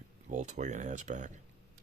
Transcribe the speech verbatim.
Volkswagen hatchback.